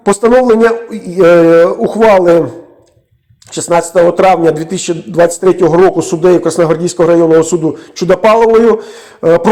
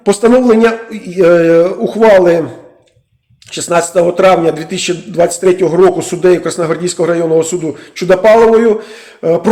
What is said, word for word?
Постановлення е, ухвали шістнадцятого травня дві тисячі двадцять третього року суддею Красногвардійського районного суду Чудопаловою